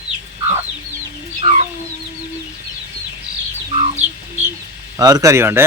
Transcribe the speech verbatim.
ആർക്കറിയാണ്ടേ